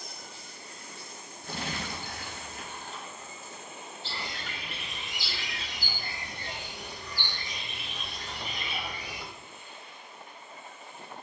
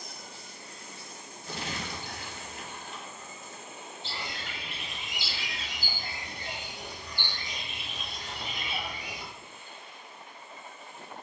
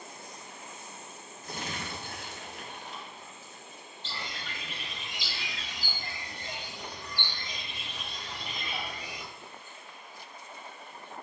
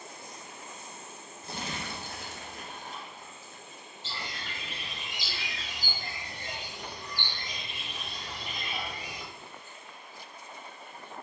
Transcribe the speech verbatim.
(no speech)